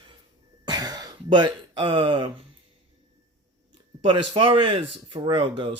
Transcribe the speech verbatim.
But uh, but as far as Pharrell goes,